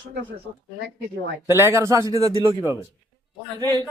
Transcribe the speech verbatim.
তাহলে এগারোশো আশি টাকা দিল কিভাবে?